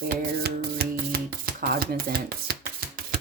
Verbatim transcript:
very cognizant